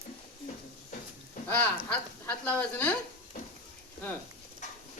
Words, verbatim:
हा हात हात लावायचं ना. हा